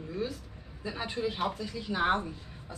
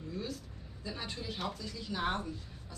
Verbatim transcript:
löst, sind natürlich hauptsächlich Nasen. Was